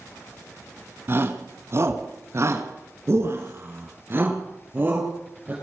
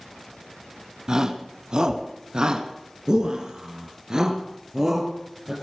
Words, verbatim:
Ah, oh, ah, ooh, ah, ah, oh.